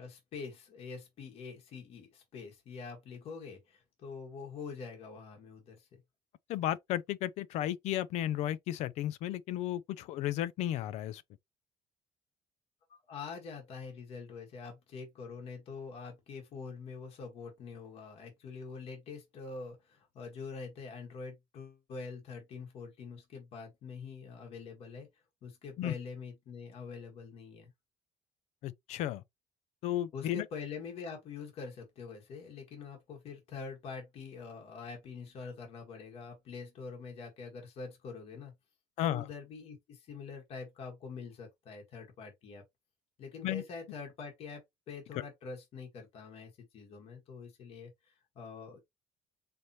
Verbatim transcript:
Space S P A C E space ये आप लिखोगे तो वो हो जाएगा वहाँ में उधर से। आपसे बात करते-करते ट्राई किया अपने एंड्रॉइड की सेटिंग्स में, लेकिन वो कुछ रिज़ल्ट नहीं आ रहा है उसपे। आ जाता है रिज़ल्ट वैसे आप चेक करो नहीं तो आपके फ़ोन में वो सपोर्ट नहीं होगा। एक्चुअली वो लेटेस्ट अ, जो रहता है एंड्रॉयड ट्वेल्व, थर्टीन, फ़ोर्टीन उसके बाद में ही अवेलेबल है। उसके हुँ। पहले में इतने अवेलेबल नहीं है। अच्छा, तो उसके मेरा पहले में भी आप यूज़ कर सकते हो वैसे, लेकिन आपको फिर थर्ड पार्टी अ, ऐप इंस्टॉल करना पड़ेगा। आप प्ले स्टोर में जाके अगर सर्च करोगे ना, तो हाँ, उधर भी इसी सिमिलर टाइप का आपको मिल सकता है थर्ड पार्टी ऐप। लेकिन मैं कैसा है थर्ड पार्टी ऐप पे थोड़ा ट्रस्ट नहीं करता मैं ऐसी चीज़ों में, तो इसलिए अ,